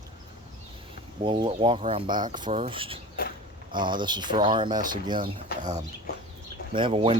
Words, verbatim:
We'll walk around back first. Uh, this is for R M S again. Um, they have a window.